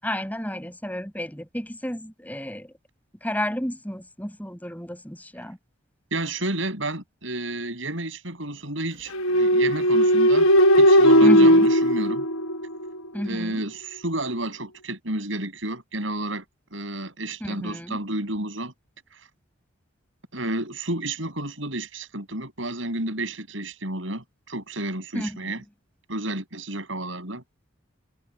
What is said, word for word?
Aynen öyle. Sebebi belli. Peki siz e, kararlı mısınız? Nasıl durumdasınız şu an? Ya şöyle ben e, yeme içme konusunda hiç e, yeme konusunda hiç Hı zorlanacağımı hı. düşünmüyorum. Hı E, hı. Su galiba çok tüketmemiz gerekiyor. Genel olarak e, Hı eşten hı. dosttan duyduğumuzu. E, su içme konusunda da hiçbir sıkıntım yok. Bazen günde beş litre içtiğim oluyor. Çok severim su Hı hı. içmeyi. Özellikle sıcak havalarda.